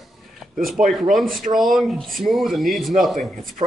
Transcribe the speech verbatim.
This bike runs strong, smooth, and needs nothing. It's